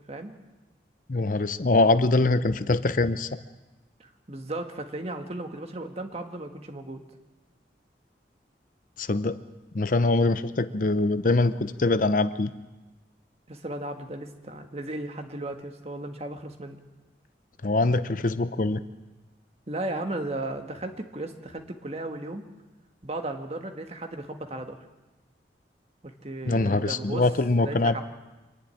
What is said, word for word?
فاهم؟ يا نهار اسود، اه عبده ده اللي كان في تالتة خامس صح؟ بالظبط، فتلاقيني على طول لما كنت بشرب قدامك عبده ما يكونش موجود. تصدق انا فعلا عمري ما شفتك ب... دايما كنت بتبعد عن عبده. لسه الواد عبده ده لسه لازق لي لحد دلوقتي يا اسطى، والله مش عارف اخلص منه. هو عندك في الفيسبوك ولا إيه؟ لا يا عم، انا ده دخلت الكليه دخلت الكليه اول يوم، بقعد على المدرج لقيت لي حد بيخبط على ظهري. قلت يا نهار لقيت اسود، هو طول بص ما هو كان لقيت لك عبده. عب...